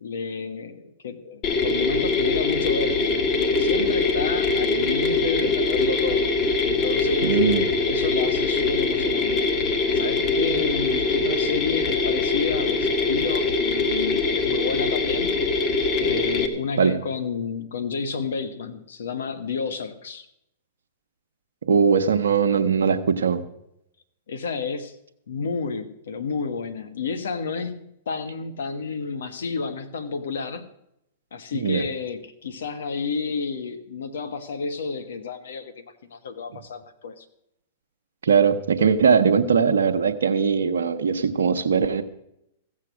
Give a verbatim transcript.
le, que por lo menos genera mucho ruido, siempre está al límite de hacerlo todo. Entonces, eso lo hace súper emocionante. ¿Sabes qué? Otra serie que es parecida a ese estilo y es muy buena también. Eh, una que es ¿Vale? con, con Jason Bateman, se llama The Ozarks. Uh, esa no, no, no la he escuchado. Esa es muy, pero muy buena. Y esa no es tan, tan masiva, no es tan popular. Así Ya. que quizás ahí no te va a pasar eso de que ya medio que te imaginas lo que va a pasar después. Claro, es que mira, te cuento la, la verdad que a mí, bueno, yo soy como súper